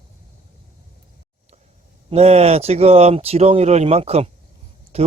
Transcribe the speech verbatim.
네, 지금 지렁이를 이만큼